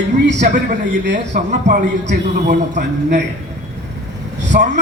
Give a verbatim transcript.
ഈ ശബരിമലയിലെ സ്വർണ്ണപ്പാളിയിൽ ചെയ്തതുപോലെ തന്നെ സ്വർണ്ണ